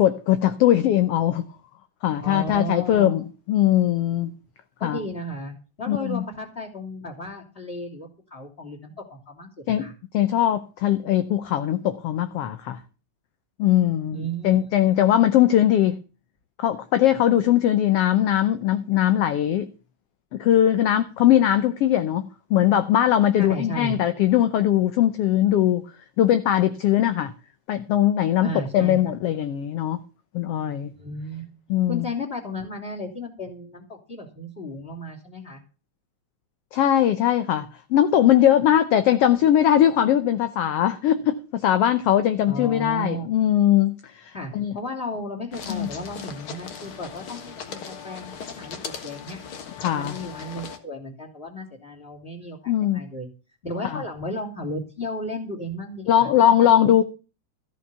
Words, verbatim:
กดกดจากตู้ เอ ที เอ็ม เอาค่ะ อ๋ถ้าถ้าใช้เพิ่ม อ อืม ก็ค่ะ ดีนะคะ แล้วอืโดยรวมประม ทับใจตรงแบบว่าทะเลหรือว่าภูเขาของหรือน้ำตกของเขามากสุดเจอะงคะ? เจงชอบทะ ไอ้ภูเขาน้ำตกเขามากกว่าค่ะ อืม อืเจง เจง เจม งว่ามันชุ่มชื้นดี เขา ประเทศเขาดูชุ่มชื้นดี น้ำ น้ำ น้ำ น้ำไหล คือ คือน้ำ เขามีน้ำทุกที่อะเนาะ เหมือนแบบบ้านเรามันใจะดูแช่ ห้ง ๆ แต่ที่นู่นเขาดูชุ่มชื้น ดู ดูเป็นป่าดิบชื้นอะค่ะ ไปตรงไหนน้ำอา ตกใเชต็่มไปหคม่ด ะ ไรอย่างงี้เนาะ คุณออย อืม อืคุณแจงได้ม ไปตรงนั้นมาแน่เลย ที่มันเป็นน้ำตกที่แบบสูง ๆ ลงมาใช่ไหมคะ? ใช่ ใช่ค่ะ น้ำตกมันเยอะมาก แต่เจงจำชื่อไม่ได้ ด้วยความที่มันเป็นภาษา ภาษาบ้านเขา เจงจอ๋อ ำชื่อไม่ได้ อืม ค่ะ เออ เพราะว่าเรา เราไม่เคยไปหรอก แต่ว่าเราเห็นนะคะ คือแบบว่าต้องไปกินกาแฟ มันก็จะถ่ายรูปสวย ๆ อย่างเงี้ย คอ่ะ มันมีอยู่อันหนึ่งสวยเหมือนกัน แต่ว่าน่าเสียดายเราไม่มีโอกาสได้อืม ไปเลย เดี๋ยวไว้ค่คราวหะ ลังไว้ลองขับรถเที่ยวเล่นดูเองบ้างดีลอง ลอง กว่านะคะ ถ้าลองดู สมมุติ